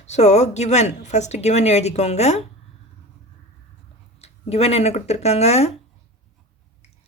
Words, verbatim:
So given first given எழுதிக்கோங்க. given என்ன கொடுத்துருக்காங்க?